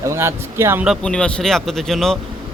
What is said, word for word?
এবং আজকে আমরা পূর্ণিমা শাড়ি আপনাদের জন্য